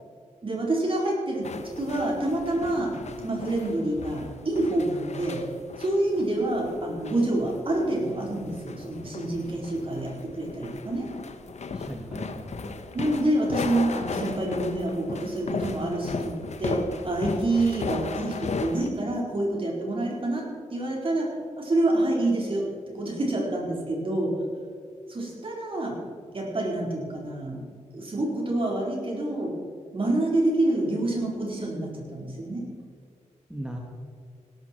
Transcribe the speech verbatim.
で私が入ってる地区はたまたま、まあ、フレンドリーないい方なので、そういう意味ではあの補助はある程度あるんですよ。その新人研修会やってくれたりとかね。なので私も先輩の組はもうそういうこともあるしと思って、 アイティー がいい人がいないからこういうことやってもらえるかなって言われたら、それははいいいですよって答えちゃったんですけど、そしたらやっぱりなんていうかな、すごく言葉は悪いけど丸投げできる業者のポジションになっちゃったんですよね。なるほど。